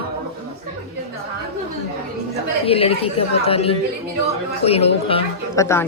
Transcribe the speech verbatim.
ये लड़की का पता नहीं कोई होगा, पता नहीं।